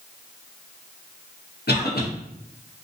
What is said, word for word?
(no speech)